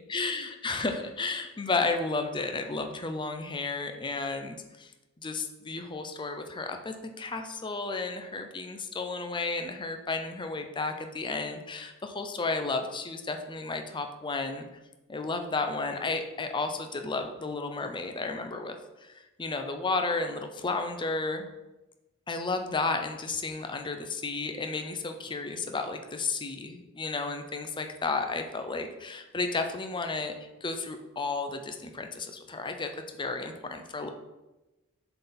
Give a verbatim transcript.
But I loved it. I loved her long hair and just the whole story with her up at the castle and her being stolen away and her finding her way back at the end. The whole story I loved. She was definitely my top one. I loved that one. I I also did love The Little Mermaid. I remember with, you know, the water and little flounder. I love that and just seeing the under the sea. It made me so curious about like the sea, you know, and things like that. I felt like, but I definitely want to go through all the Disney princesses with her. I think that's very important for